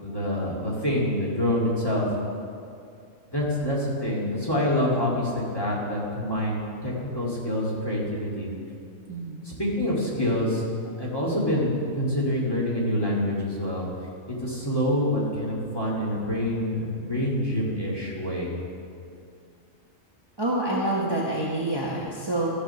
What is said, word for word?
the, the thing, the drone itself. That's that's the thing. That's why I love hobbies like that that combine technical skills and creativity. Speaking of skills, I've also been considering learning a new language as well. It's a slow but kind of fun in a brain brain gym-ish way. Oh, I love that idea. So,